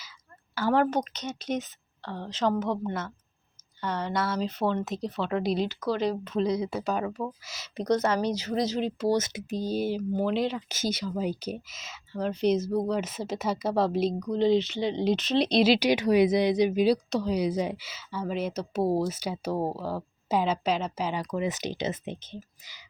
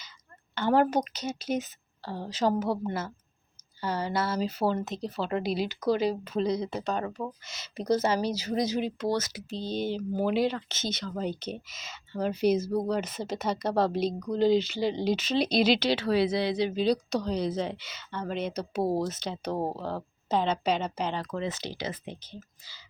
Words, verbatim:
আমার পক্ষে অ্যাটলিস্ট সম্ভব না না আমি ফোন থেকে ফটো ডিলিট করে ভুলে যেতে পারবো, বিকজ আমি ঝুড়ি ঝুড়ি পোস্ট দিয়ে মনে রাখি সবাইকে। আমার ফেসবুক হোয়াটসঅ্যাপে থাকা পাবলিকগুলো লিটারালি ইরিটেট হয়ে যায়, যে বিরক্ত হয়ে যায় আমার এত পোস্ট এত প্যারা প্যারা প্যারা করে স্টেটাস দেখে।